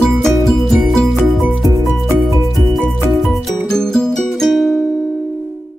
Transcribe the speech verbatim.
(no speech)